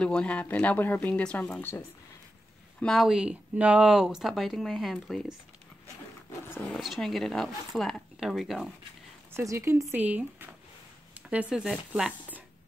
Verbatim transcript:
won't happen. Not with her being this rambunctious. Maui, no, stop biting my hand, please. So let's try and get it out flat. There we go. So as you can see, this is it flat.